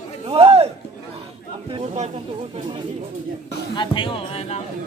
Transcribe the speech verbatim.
Anh thấy không? Ai làm